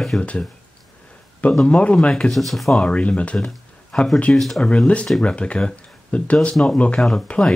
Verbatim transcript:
speculative. But the model makers at Safari Limited have produced a realistic replica that does not look out of place